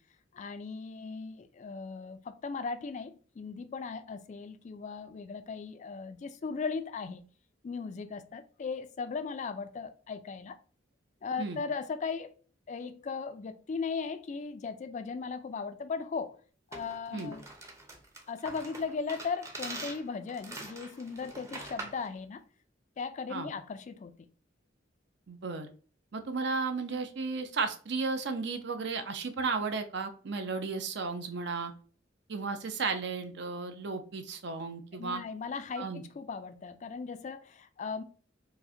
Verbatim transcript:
आणि अ, फक्त मराठी नाही, हिंदी पण अ, असेल किंवा वेगळं काही अ, जे सुरळीत आहे, म्युझिक असतात, ते सगळं मला आवडतं ऐकायला. अ, हं. तर असं काही एक अ, व्यक्ती नाही आहे, की ज्याचे भजन मला खूप आवडतं. पण हो, अ, हं. असं बघितलं गेलं तर कोणतेही भजन जे सुंदर त्याचे शब्द आहे ना, त्याकडे मी हां. आकर्षित होते. बरं. मग तुम्हाला म्हणजे अशी शास्त्रीय संगीत वगैरे अशी पण आवड आहे का? मेलोडियस सॉन्ग्स म्हणा किंवा असे सायलेंट अ, लो पिच सॉन्ग किंवा नाही, मला हाय अ, पिच खूप आवडतं. कारण जसं अ